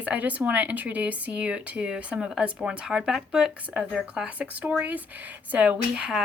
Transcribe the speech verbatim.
I just want to introduce you to some of Usborne's hardback books of their classic stories. So we have